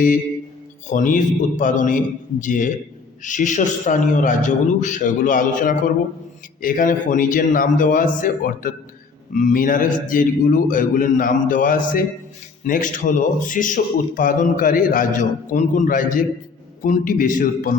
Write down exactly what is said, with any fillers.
খনিজ উৎপাদনে যে শীর্ষস্থানীয় রাজ্যগুলো সেগুলো আলোচনা করব। এখানে খনিজের নাম দেওয়া আছে, অর্থাৎ মিনারেলস যেগুলো এগুলোর নাম দেওয়া আছে। নেক্সট হলো শীর্ষ উৎপাদনকারী রাজ্য, কোন কোন রাজ্যে কোনটি বেশি উৎপন্ন